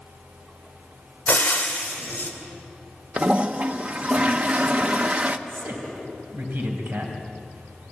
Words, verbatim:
Sit, repeated the cat.